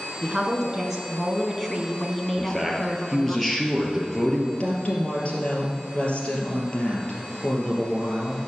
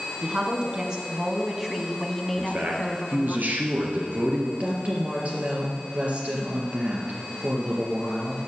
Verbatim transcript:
He hobbled against the bole of a tree when he made out the curve of a... He was assured that voting... Doctor Martineau rested on that for a little while.